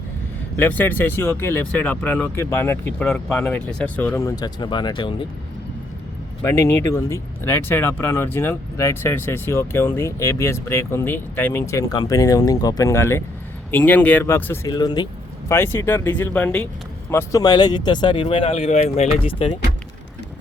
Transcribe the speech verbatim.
Left side సెసి okay, left side apron okay. బానెట్కి ఇప్పటివరకు పాన పెట్టలేదు సార్, షోరూమ్ నుంచి వచ్చిన బానెటే ఉంది. బండి నీట్గా ఉంది. Right side apron original, right side సెసి okay ఉంది. ఏబిఎస్ బ్రేక్ ఉంది. టైమింగ్ చైన్ కంపెనీదే ఉంది, ఇంక ఓపెన్ కాలే. ఇంజన్ గేర్ బాక్స్ సిల్ ఉంది. ఫైవ్ సీటర్ డీజిల్ బండి, మస్తు మైలేజ్ ఇస్తుంది సార్. ఇరవై నాలుగు ఇరవై ఐదు మైలేజ్ ఇస్తుంది.